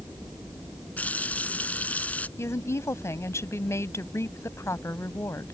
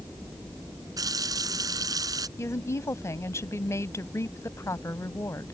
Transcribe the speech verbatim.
He is an evil thing and should be made to reap the proper reward.